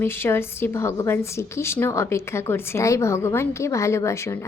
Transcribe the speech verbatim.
ঈশ্বর শ্রী ভগবান শ্রীকৃষ্ণ অপেক্ষা করছেন, তাই ভগবানকে ভালোবাসুন।